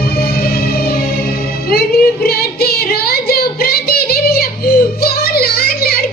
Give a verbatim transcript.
ప్రతిరోజు ప్రతి నిమిషం